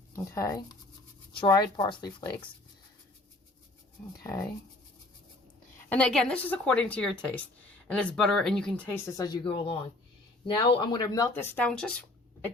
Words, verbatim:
Okay. Dried parsley flakes. Okay. And again, this is according to your taste. And it's butter, and you can taste this as you go along. Now I'm going to melt this down just